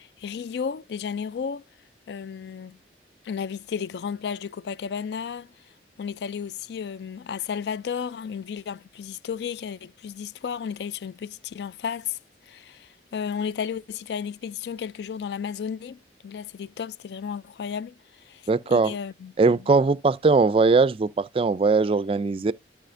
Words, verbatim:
Rio de Janeiro, euh, on a visité les grandes plages de Copacabana. On est allé aussi euh, à Salvador, hein, une ville un peu plus historique, avec plus d'histoire. On est allé sur une petite île en face. Euh, on est allé aussi faire une expédition quelques jours dans l'Amazonie. Donc là, c'était top, c'était vraiment incroyable. Et D'accord. euh, Et quand vous partez en voyage, vous partez en voyage organisé?